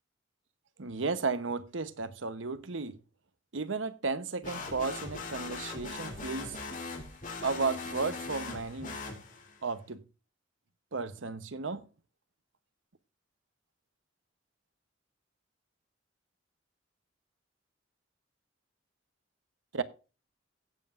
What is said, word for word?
Yes, I noticed absolutely. Even a ten second pause in a conversation feels a word for many of the persons, you know. Yeah.